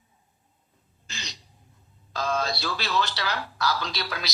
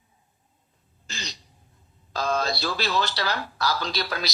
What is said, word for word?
जो भी होस्ट है मैम, आप उनकी परमिशन